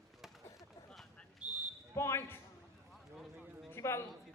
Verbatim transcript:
Point. Tibal.